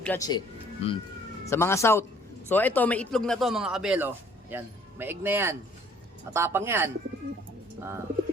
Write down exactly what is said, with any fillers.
Clutch eh. Hmm. Sa mga south. So ito may itlog na to mga kabelo. Yan. May egg na yan. Matapang yan. Ah.